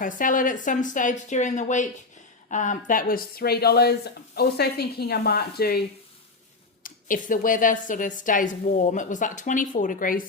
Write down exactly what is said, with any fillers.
salad at some stage during the week. Um, that was three dollars. Also thinking I might do, if the weather sort of stays warm, it was like twenty-four degrees